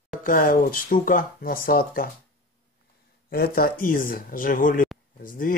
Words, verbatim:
Такая вот штука, насадка. Это из Жигулей.